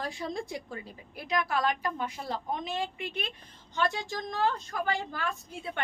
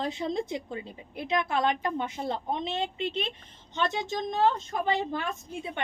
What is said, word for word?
আমার সামনে চেক করে নেবেন। এটা কালারটা মাশাআল্লাহ অনেক প্রিটি, হজের জন্য সবাই মাস্ট নিতে পারে।